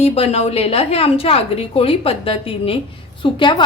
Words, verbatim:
मी बनवलेलं हे आमच्या आगरी कोळी पद्धतीने सुक्या